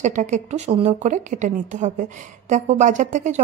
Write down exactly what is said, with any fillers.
সেটাকে একটু সুন্দর করে কেটে নিতে হবে। দেখো বাজার থেকে